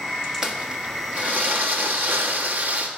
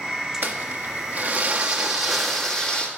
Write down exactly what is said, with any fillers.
(no speech)